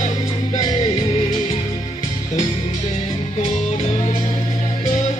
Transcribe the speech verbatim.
đây từng đêm cô đơn.